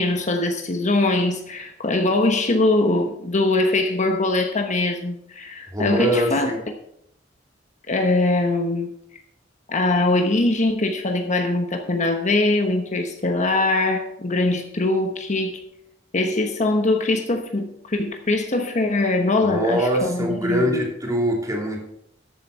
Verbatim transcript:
suas decisões, igual o estilo do efeito borboleta mesmo. Aí eu ia te Ah, falar, sim. é, a Origem, que eu te falei que vale muito a pena ver, o Interestelar, o Grande Truque. Esses são do Christopher, Christopher Nolan, acho que é o Nossa, o nome grande dele. truque é muito.